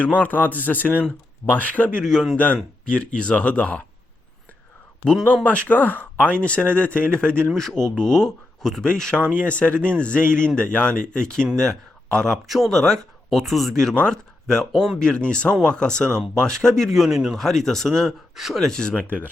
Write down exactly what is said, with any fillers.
yirmi Mart hadisesinin başka bir yönden bir izahı daha. Bundan başka aynı senede telif edilmiş olduğu Hutbe-i Şamiye eserinin zeylinde yani ekinde Arapça olarak otuz bir Mart ve on bir Nisan vakasının başka bir yönünün haritasını şöyle çizmektedir.